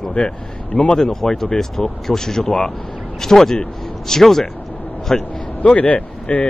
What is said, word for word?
ので、今までのホワイトベースと教習所とは一味違うぜ。はい。というわけで、えー